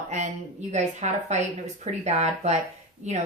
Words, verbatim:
and you guys had a fight and it was pretty bad, but you know,